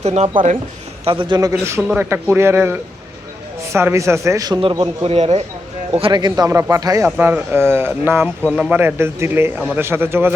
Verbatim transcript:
করতে না পারেন তাদের জন্য কিন্তু সুন্দর একটা কুরিয়ারের সার্ভিস আছে সুন্দরবন কুরিয়ারে। ওখানে কিন্তু আমরা পাঠাই। আপনার নাম, ফোন নাম্বার, অ্যাড্রেস দিলে আমাদের সাথে যোগাযোগ